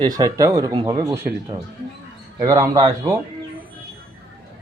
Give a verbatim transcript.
এই সাইডটাও এরকমভাবে বসিয়ে দিতে হবে। এবার আমরা আসবো